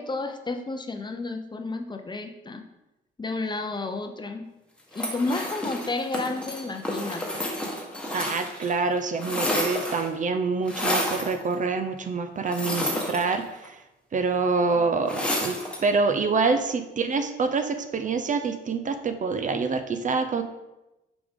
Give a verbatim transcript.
todo esté funcionando de forma correcta, de un lado a otro. Y como es un hotel grande, imagínate. Ah, claro, si es un hotel también mucho más por recorrer, mucho más para administrar. Pero, pero igual si tienes otras experiencias distintas te podría ayudar quizás a